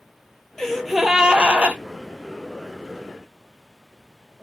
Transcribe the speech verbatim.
(no speech)